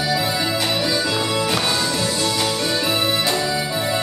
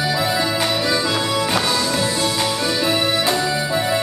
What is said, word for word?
(no speech)